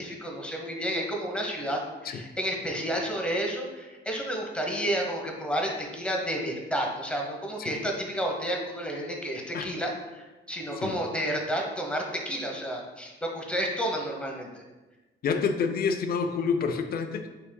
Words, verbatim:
y conocer muy bien, hay como una ciudad Sí. en especial sobre eso. Eso me gustaría, como que probar el tequila de verdad, o sea, no como que Sí. esta típica botella que uno le venden que es tequila, sino como Sí. de verdad tomar tequila, o sea, lo que ustedes toman normalmente. Ya te entendí, estimado Julio, perfectamente.